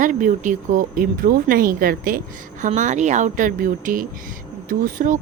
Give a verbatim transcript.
Inner beauty को improve नहीं करते। हमारी आउटर ब्यूटी दूसरों